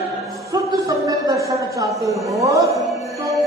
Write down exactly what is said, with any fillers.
शुद्ध सम्यक दर्शन चाहते हो